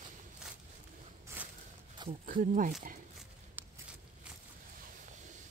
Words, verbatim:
ปลูกขึ้นไว้